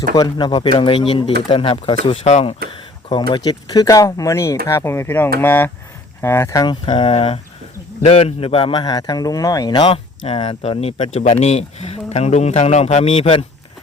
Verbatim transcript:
ทุกคนน้องพ่อพี่น้องเลยยินดีต้อนรับเข้าสู่ช่องของบ่จิตคือเก่ามื้อนี้พาพ่อแม่พี่น้องมาหาทางเดินหรือว่ามาหาทางลุงน้อยเนาะอ่าตอนนี้ปัจจุบันนี้ทางลุงทางน้องพามีเพิ่น